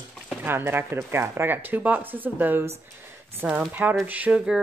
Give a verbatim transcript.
kind that I could have got. But I got two boxes of those, some powdered sugar,